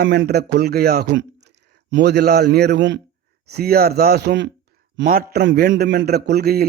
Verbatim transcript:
என்ற கொள்கையாகும். Motilal நேருவும் C R தாஸும் மாற்றம் வேண்டுமென்ற கொள்கையில்